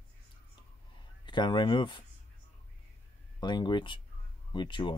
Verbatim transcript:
You can remove language which you want.